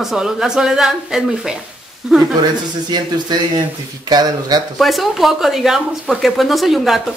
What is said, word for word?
solos. La soledad es muy fea. Y por eso se siente usted identificada en los gatos. Pues un poco, digamos, porque pues no soy un gato.